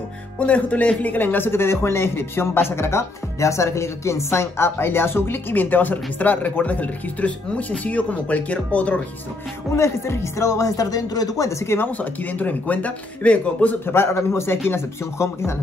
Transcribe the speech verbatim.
Una vez que tú le des clic al enlace que te dejo en la descripción, vas a sacar acá, le vas a dar clic aquí en Sign Up, ahí le das un clic y bien te vas a registrar. Recuerda que el registro es muy sencillo como cualquier otro registro. Una vez que estés registrado vas a estar dentro de tu cuenta, así que vamos aquí dentro de mi cuenta. Y bien, como puedes observar, ahora mismo estoy aquí en la sección Home, que es la